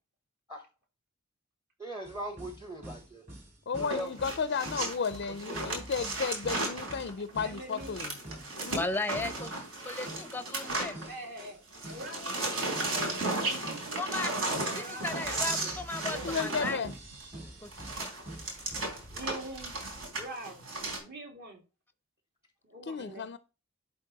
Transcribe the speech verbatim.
Ah, téèyàn ti máa ń wojú mi bàjẹ́. Owó nǹkan tó dáa náà wọ̀ lẹ́yìn èyí tẹ́ gbẹ́ gbẹ́ ní fẹ̀yìn bíi pálí fọ́tò rẹ̀. Wàhálà ẹ̀ kò lè tún nǹkan kan bẹ̀. Wọ́n máa ń ṣe ìṣẹ̀lẹ̀ ìwà tó máa bọ̀ tó máa bẹ̀. Kí ni nǹkan náà?